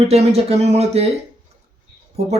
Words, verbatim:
विटॅमिनच्या कमीमुळे ते पोपट